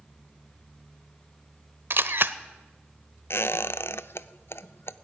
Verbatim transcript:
(no speech)